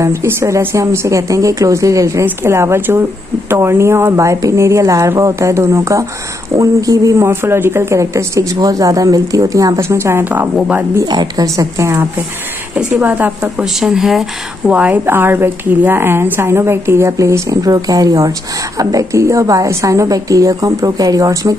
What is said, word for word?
इस वजह से हम इसे कहते हैं कि क्लोजली रिलेटेड है। इसके अलावा जो टॉर्निया और बाइपिनेरिया लार्वा होता है दोनों का, उनकी भी मॉर्फोलॉजिकल कैरेक्टरिस्टिक्स बहुत ज़्यादा मिलती होती हैं आपस में, चाहें तो आप वो बात भी ऐड कर सकते हैं यहाँ पे। इसके बाद आपका क्वेश्चन है why are bacteria and cyanobacteria placed in prokaryotes. अब बैक्टीरिया और साइनोबैक्टीरिया को हम प्रोकैरियोट्स में